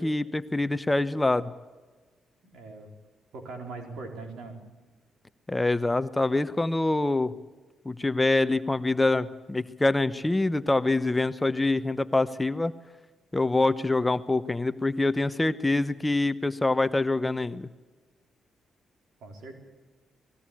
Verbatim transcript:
que preferi deixar de lado. Focar no mais importante, né, mano? É, exato. Talvez quando eu tiver ali com a vida meio que garantida, talvez vivendo só de renda passiva, eu volte a jogar um pouco ainda, porque eu tenho certeza que o pessoal vai estar jogando ainda. Com certeza.